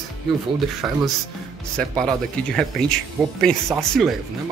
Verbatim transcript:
eu vou deixar elas separadas aqui de repente. Vou pensar se levo, né?